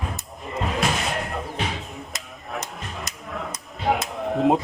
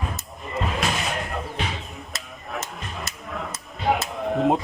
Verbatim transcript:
Lumot.